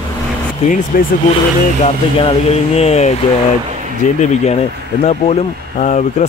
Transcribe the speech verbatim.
Clean space കൂടുതൽ കാർത്തിക്കാണ്. അത് കഴിഞ്ഞ് ജയൻ രവിക്കാണ്. എന്നാൽ പോലും വിക്രം